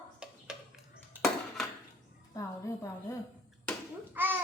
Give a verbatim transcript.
เปล่าเด้อเปล่าเด้อ